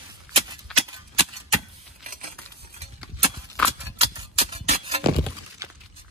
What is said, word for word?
(no speech)